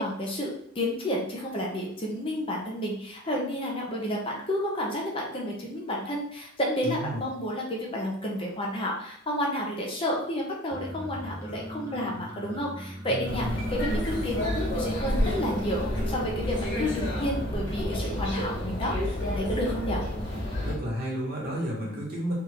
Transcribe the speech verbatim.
bằng cái sự tiến triển chứ không phải là để chứng minh bản thân mình. Hay là như nào nha, bởi vì là bạn cứ có cảm giác là bạn cần phải chứng minh bản thân, dẫn đến là bạn Ừm. mong muốn là cái việc bạn làm cần phải hoàn hảo, mà hoàn hảo thì lại sợ khi mà bắt đầu lại không hoàn hảo rồi lại không làm mà, có đúng không? Vậy nên nha, cái việc mình cứ tiến bước nó sẽ hơn rất là nhiều so với cái việc bạn cứ đứng yên bởi vì cái sự hoàn hảo của mình đó. Bạn thấy có được không nhỉ? Rất là hay luôn á, đó giờ mình cứ chứng minh